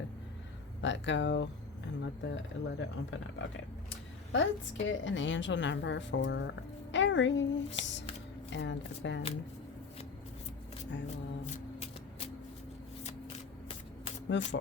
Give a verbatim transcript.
let go and let the let it open up. Okay, let's get an angel number for Aries, and then I will move forward.